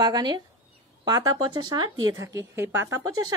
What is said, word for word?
বাগানের পাতা পচা সার দিয়ে থাকে। এই পাতা পচা সার